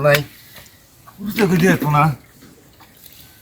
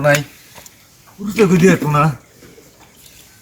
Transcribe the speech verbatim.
নাই পুরুষটা কই দিয়ে না